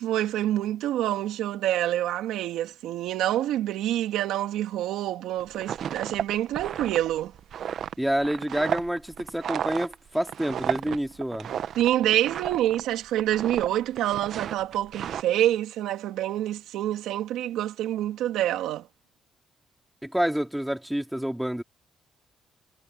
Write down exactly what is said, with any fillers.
Foi, foi muito bom o show dela, eu amei, assim, e não vi briga, não vi roubo, foi, achei bem tranquilo. E a Lady Gaga é uma artista que você acompanha faz tempo, desde o início lá. Sim, desde o início, acho que foi em dois mil e oito que ela lançou aquela Poker Face, né, foi bem no inicinho, sempre gostei muito dela. E quais outros artistas ou bandas?